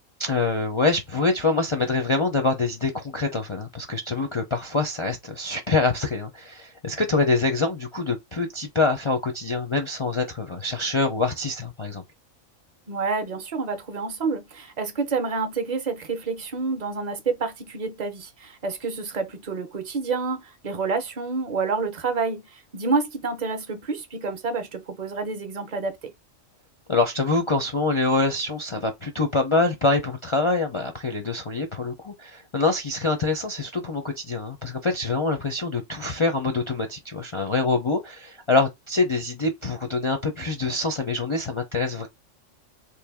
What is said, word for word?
Heu, ouais, je pourrais, tu vois, moi, ça m'aiderait vraiment d'avoir des idées concrètes, en fait, hein, parce que je t'avoue que parfois ça reste super abstrait, hein. Est-ce que tu aurais des exemples, du coup, de petits pas à faire au quotidien, même sans être, bah, chercheur ou artiste, hein, par exemple? Ouais, bien sûr, on va trouver ensemble. Est-ce que tu aimerais intégrer cette réflexion dans un aspect particulier de ta vie? Est-ce que ce serait plutôt le quotidien, les relations ou alors le travail? Dis-moi ce qui t'intéresse le plus, puis comme ça, bah, je te proposerai des exemples adaptés. Alors je t'avoue qu'en ce moment les relations ça va plutôt pas mal, pareil pour le travail, hein, bah, après les deux sont liés pour le coup. Maintenant ce qui serait intéressant c'est surtout pour mon quotidien, hein, parce qu'en fait j'ai vraiment l'impression de tout faire en mode automatique, tu vois? Je suis un vrai robot. Alors tu sais des idées pour donner un peu plus de sens à mes journées, ça m'intéresse vraiment.